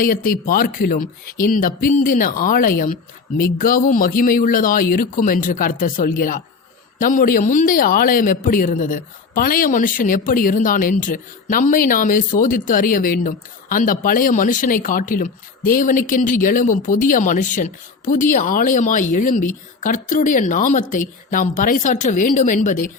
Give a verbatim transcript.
ஆலயத்தை பார்க்கிலும் இந்த பிந்தின ஆலயம் மிகவும் மகிமையுள்ளதாய் இருக்கும் என்று கர்த்தர் சொல்கிறார். நம்முடைய முந்தைய ஆலயம் எப்படி இருந்தது, பழைய மனுஷன் எப்படி இருந்தான் என்று நம்மை நாமே சோதித்து அறிய வேண்டும். அந்த பழைய மனுஷனை காட்டிலும் தேவனுக்கென்று எழும்பும் புதிய மனுஷன் புதிய ஆலயமாய் எழும்பி கர்த்தருடைய நாமத்தை நாம் பறைசாற்ற வேண்டும் என்பதே